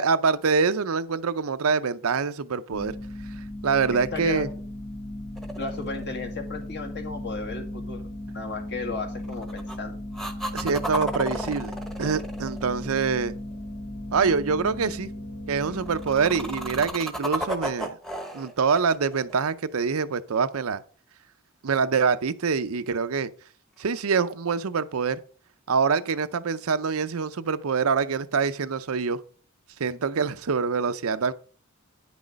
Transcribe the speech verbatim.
Aparte de eso, no lo encuentro como otra desventaja ese superpoder. La verdad es que... La superinteligencia es prácticamente como poder ver el futuro, nada más que lo haces como pensando. Sí, es todo previsible. Entonces, ah, yo, yo creo que sí, que es un superpoder y, y mira que incluso me, todas las desventajas que te dije, pues todas me las, me las debatiste y, y creo que sí, sí, es un buen superpoder. Ahora el que no está pensando bien si es un superpoder, ahora quien le está diciendo soy yo. Siento que la supervelocidad también